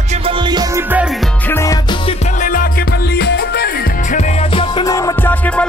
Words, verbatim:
के बल्लिए नी बेरी रखने आ जुत्ती थल्ले ला के बल्लिए बेरी रखने आ जट ने मचा के